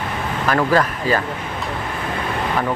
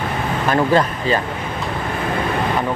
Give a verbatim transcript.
Anugerah ya.